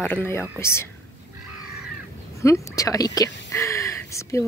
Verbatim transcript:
Гарно якось. Чайки співають.